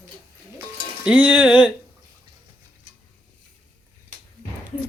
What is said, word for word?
İyi.